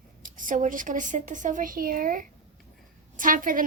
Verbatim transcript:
So we're just gonna sit this over here. Time for the